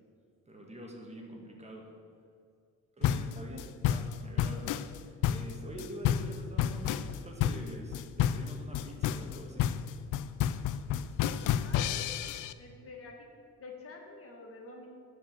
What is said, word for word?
Pero Dios es bien complicado. Pero está bien, me agrada. Eh, oye, te iba a decir que tal si les pedimos una pizza o algo así. Este, ¿de Charlie o de Domi?